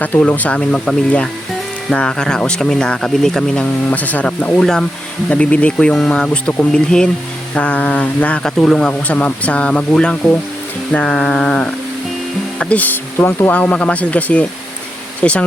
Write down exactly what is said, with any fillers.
katulong sa amin magpamilya. Nakakaraos kami, nakakabili kami ng masasarap na ulam, nabibili ko yung mga gusto kong bilhin, uh, nakakatulong ako sa, ma- sa magulang ko, na at least tuwang-tuwa ako mga kamasil kasi sa isang